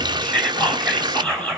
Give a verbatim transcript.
Hip Hop Case.